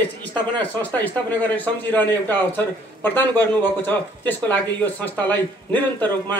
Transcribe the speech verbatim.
स्थापना संस्था स्थापना गरेर सम्झिरहने एउटा अवसर प्रदान गर्नुभएको छ। त्यसको लागि यो संस्थालाई निरन्तर रूपमा